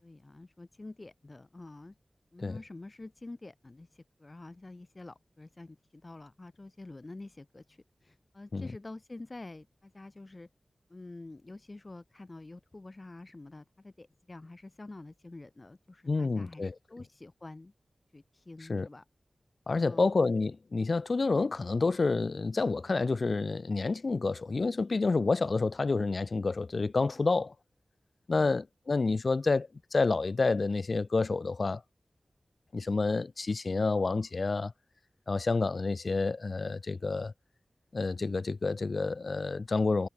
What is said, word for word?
对呀，说经典的，啊，你说对。什么是经典的那些歌儿哈，像一些老歌儿，像你提到了，啊，周杰伦的那些歌曲。呃，即使嗯。到现在大家就是嗯，尤其说看到 YouTube 上啊什么的，它的点击量还是相当地惊人的，就是大家嗯，还是都对对。喜欢去听，是是。吧？而且包嗯。括你你像周杰伦可能都是在我看来就是年轻歌手，因为是毕竟是我小的时候，他就是年轻歌手，对，刚出道嘛。那那你说在在老一代的那些歌手的话，你什么齐秦啊、王杰啊，然后香港的那些，呃，这个呃，这个这个这个，呃，张国荣。